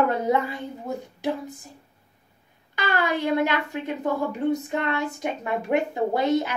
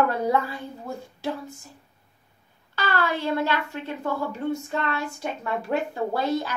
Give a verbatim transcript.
alive with dancing. I am an African for her blue skies, take my breath away.